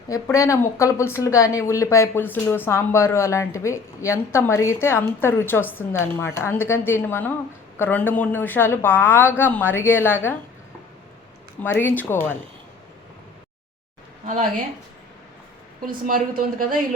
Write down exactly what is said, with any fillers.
ఎప్పుడైనా ముక్కల పులుసులు కానీ ఉల్లిపాయ పులుసులు సాంబారు అలాంటివి ఎంత మరిగితే అంత రుచి వస్తుంది అన్నమాట. అందుకని దీన్ని మనం ఒక రెండు మూడు నిమిషాలు బాగా మరిగేలాగా మరిగించుకోవాలి. అలాగే పులుసు మరుగుతుంది కదా,